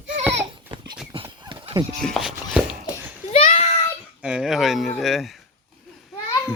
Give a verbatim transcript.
এ হয়নি রে।